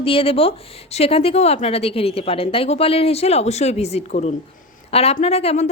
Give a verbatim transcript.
দিয়ে দেব, সেখান থেকেও আপনারা দেখে নিতে পারেন। তাই গোপালের হেসেল অবশ্যই ভিজিট করুন। আর আপনারা কেমন